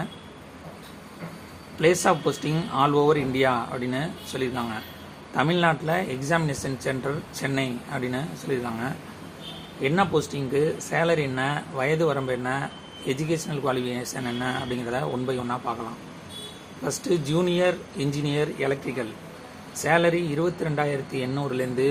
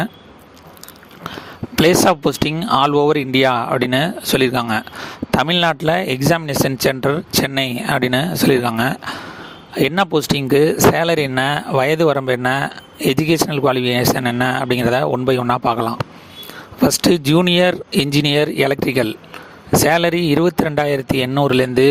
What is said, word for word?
Place of posting all over India அப்படின்னு சொல்லியிருக்காங்க. தமிழ்நாட்டில் எக்ஸாமினேஷன் சென்டர் சென்னை அப்படின்னு சொல்லியிருக்காங்க. என்ன போஸ்டிங்க்கு, சேலரி என்ன, வயது வரம்பு என்ன, எஜுகேஷனல் குவாலிஃபிகேஷன் என்ன அப்படிங்கிறத ஒன் பை ஒன்னாக பார்க்கலாம். First junior engineer electrical salary இருபத்தி ரெண்டாயிரத்தி எண்ணூறுலேருந்து